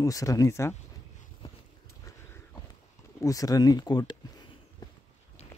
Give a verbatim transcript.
उसरणीचा उसरणी coat